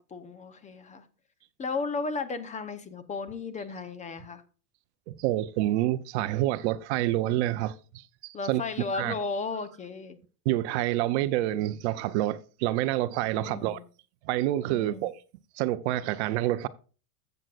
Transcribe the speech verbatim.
ปรุงโอเคค่ะ แล้วแล้วเวลาเดินทางในสิงคโปร์นี่เดินทางยังไงอะคะโอ้โหผมสายหวดรถไฟล้วนเลยครับรถไฟสนุกมากล้วนโรโอเคอยู่ไทยเราไม่เดินเราขับรถเราไม่นั่งรถไฟเราขับรถไปนู่นคือผมสนุกมากกับการนั่งรถไฟ